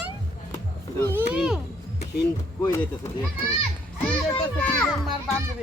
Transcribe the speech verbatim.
শিন কই যাইতেছে?